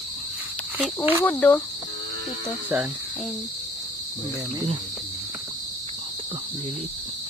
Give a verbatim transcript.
May uhod do. Dito. Saan? Ayan. Dami. Ito. Liliit.